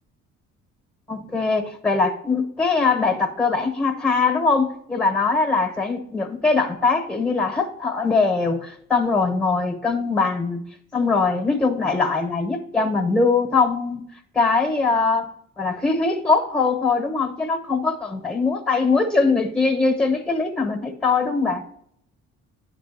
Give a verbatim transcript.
OK, vậy là, cái, a, bài tập cơ bản Hatha, đúng hông? Như bà nói á là sẽ những cái động tác, kiểu như là, hít thở đều, xong rồi ngồi cân bằng, xong rồi nói chung đại loại là giúp cho mình lưu thông cái, ơ, gọi là, khí huyết tốt hơn thôi, đúng hông? Chứ nó không có cần phải múa tay múa chân này kia như trên mấy cái clip mà mình hay coi, đúng hông bạn?